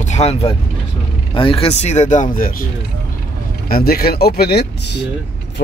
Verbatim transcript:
handbag. Yes, and you can see the dam there. Yeah. And they can open it. Yeah.